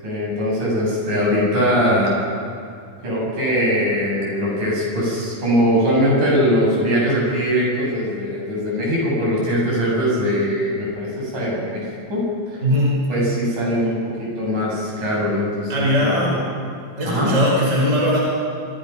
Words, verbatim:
Entonces, este, ahorita creo que lo que es, pues, como usualmente los viajes aquí directos desde, desde México, pues los tienes que hacer desde, me parece, es Aeroméxico, Ujú. pues sí salen un poquito más caros, ¿no? Entonces, como, Había ajá. escuchado que sale más barato